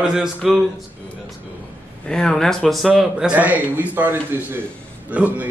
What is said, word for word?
I was in school? In school, in school. Damn, that's what's up. That's hey, what... we started this shit.